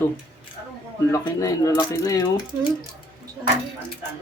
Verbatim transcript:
Laki na yun, lalaki na yun. Hmm?